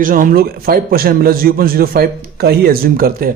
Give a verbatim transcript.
हम लोग five percent मतलब जीरो पॉइंट जीरो फाइव का ही एज्यूम करते हैं।